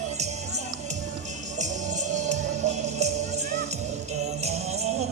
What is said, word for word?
(no speech)